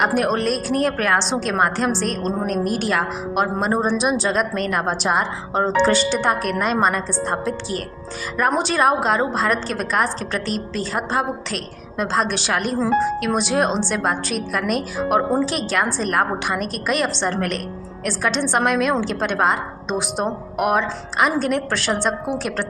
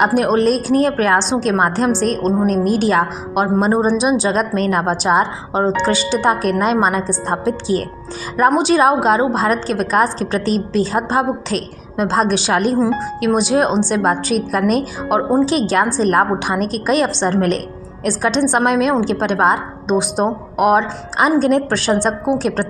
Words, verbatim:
अपने उल्लेखनीय प्रयासों के माध्यम से उन्होंने मीडिया और मनोरंजन जगत में नवाचार और उत्कृष्टता के नए मानक स्थापित किए। रामोजी राव गारू भारत के विकास के प्रति बेहद भावुक थे। मैं भाग्यशाली हूँ कि मुझे उनसे बातचीत करने और उनके ज्ञान से लाभ उठाने के कई अवसर मिले। इस कठिन समय में उनके परिवार, दोस्तों और अनगिनत प्रशंसकों के प्रति